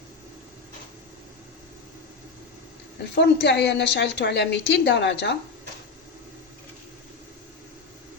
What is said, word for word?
الفرن تاعي انا شعلته على مئتين درجه.